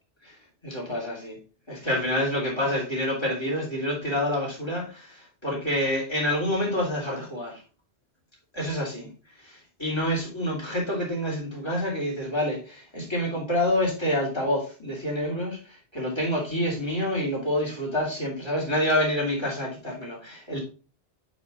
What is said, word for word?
Eso pasa, sí. Es que al final es lo que pasa, es dinero perdido, es dinero tirado a la basura, porque en algún momento vas a dejar de jugar. Eso es así. Y no es un objeto que tengas en tu casa que dices, vale, es que me he comprado este altavoz de cien euros, que lo tengo aquí, es mío y lo puedo disfrutar siempre, ¿sabes? Nadie va a venir a mi casa a quitármelo. El